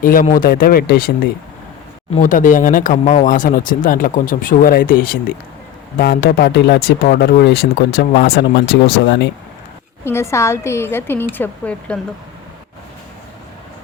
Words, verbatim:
ఇక మూత అయితే పెట్టేసింది. మూత తీయగానే కమ్మ వాసన వచ్చింది. దాంట్లో కొంచెం షుగర్ అయితే వేసింది. దాంతోపాటు ఇలాచి పౌడర్ కూడా వేసింది, కొంచెం వాసన మంచిగా వస్తుందని. ఇంకా సాల్తీగా తిని చెప్పు ఎట్లుందో.